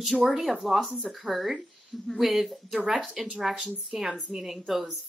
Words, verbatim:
majority of losses occurred mm-hmm. with direct interaction scams, meaning those